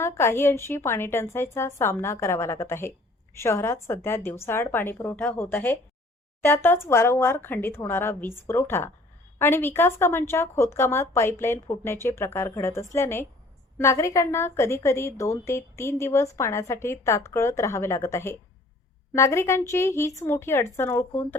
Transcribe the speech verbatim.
काही अंशी पाणी टंचाईचा सामना करावा लागत आहे। शहरात सध्या दिवसाआड पाणी पुरवठा होत आहे, त्यातच वारंवार खंडित होणारा वीज पुरवठा आणि विकास कामांच्या खोदकामात पाईपलाईन फुटण्याचे प्रकार घडत असल्याने नागरिकांना कधीकधी दोन ते तीन दिवस पाण्यासाठी ताटकळत राहावे लागत आहे। नागरिकांची हीच मोठी अडचण ओळखून